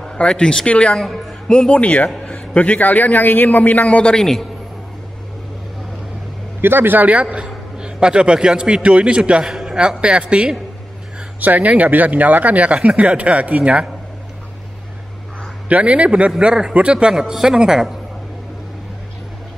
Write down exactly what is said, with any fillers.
riding skill yang mumpuni ya bagi kalian yang ingin meminang motor ini. Kita bisa lihat pada bagian speedo ini sudah T F T. Sayangnya nggak bisa dinyalakan ya karena nggak ada akinya. Dan ini benar-benar bocet banget, seneng banget.